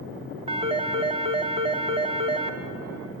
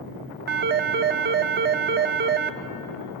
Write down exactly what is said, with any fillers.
(no speech)